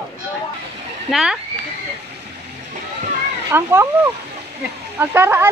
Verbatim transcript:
Na? Ang kongo. Ang karaan.